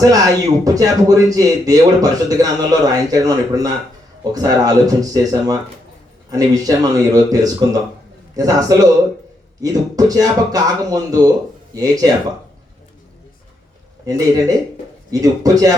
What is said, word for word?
అసలు ఈ ఉప్పు చేప గురించి దేవుడు పరిశుద్ధ గ్రంథంలో రాయించడం మనం ఎప్పుడన్నా ఒకసారి ఆలోచించి చేసామా అనే విషయం మనం ఈరోజు తెలుసుకుందాం. అసలు ఇది ఉప్పు చేప కాకముందు ఏ చేప ఏంటి ఏంటండి ఇది ఉప్పు చేప